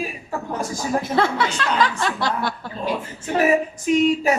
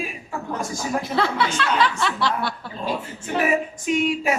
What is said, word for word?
Tapos sila, sila, sila. Si